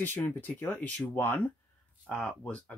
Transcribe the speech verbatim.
issue in particular, issue one, uh, was a